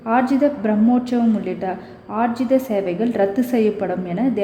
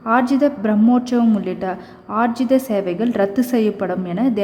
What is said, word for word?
ஆர்ஜித பிரம்மோற்சவம் உள்ளிட்ட ஆர்ஜித சேவைகள் ரத்து செய்யப்படும் என